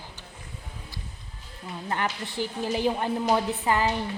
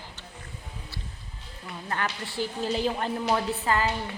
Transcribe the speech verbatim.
Oh, na-appreciate nila yung ano mo, design.